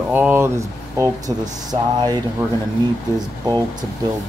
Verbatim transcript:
All this bulk to the side, we're gonna need this bulk to build